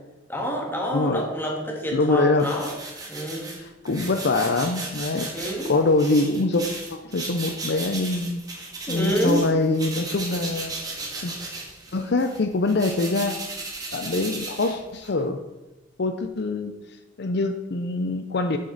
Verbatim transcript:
Đó, đó, đó cũng là một cái thiệt thòi của nó. Ừ. Cũng vất vả lắm. Đấy. Ừ. Có đồ gì cũng giúp cho một bé đi. Ừ. Sau này thì nói chung là nó khác khi có vấn đề xảy ra. Bạn đấy khó sở. Cô tức như quan điểm